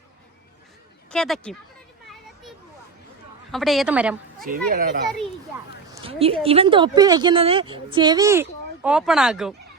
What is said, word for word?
കിതയ്ക്കും. അവിടെ ഏത് മരം? ഇവൻ തൊപ്പി വയ്ക്കുന്നത് ചെവി ഓപ്പൺ ആക്കും.